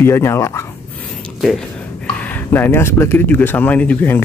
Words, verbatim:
dia nyala. Oke. Nah ini yang sebelah kiri juga sama, ini juga hand